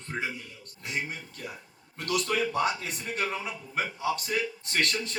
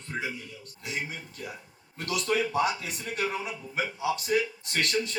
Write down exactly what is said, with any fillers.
Freedom मिल जाए। अहमियत क्या है? मैं दोस्तों ये बात इसलिए कर रहा हूँ ना, मैं आपसे सेशन